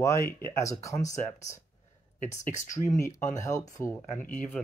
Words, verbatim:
why, as a concept, it's extremely unhelpful and even